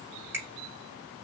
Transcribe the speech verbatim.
(no speech)